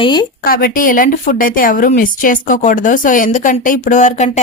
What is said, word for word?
కాబట్టి ఇలాంటి ఫుడ్ అయితే ఎవరు మిస్ చేసుకోకూడదు. సో ఎందుకంటే ఇప్పుడు వరకు అంటే